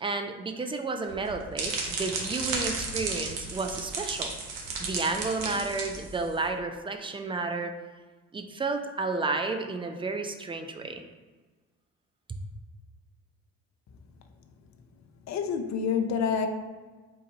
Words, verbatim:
And because it was a metal plate, the viewing experience was special. The angle mattered, the light reflection mattered. It felt alive in a very strange way. Is it weird that I